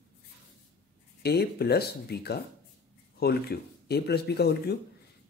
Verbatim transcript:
ए plus B का whole cube, ए plus B का whole cube